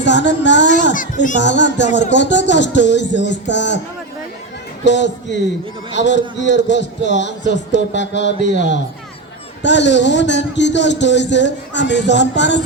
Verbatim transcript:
জানেন না এই মাল আনতে আমার কত কষ্ট হয়েছে ওস্তাদ। কস কি আবার কি এর কষ্ট আনছস তো টাকা দিয়া, তাহলে হোনেন কি কষ্ট হয়েছে। আমি যখন পারে